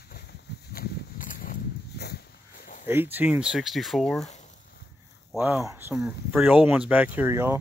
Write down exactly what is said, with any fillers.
eighteen sixty-four. Wow, some pretty old ones back here, y'all.